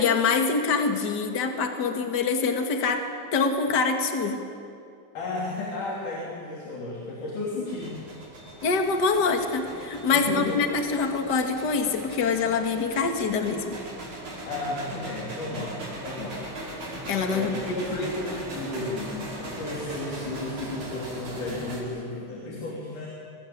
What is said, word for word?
E a mais encardida para quando envelhecer não ficar tão com cara de suja. Ah, bem, faz todo sentido. É uma boa lógica. Mas não que minha cachorra concorde com isso, porque hoje ela vive encardida mesmo. Ah, é, ela não.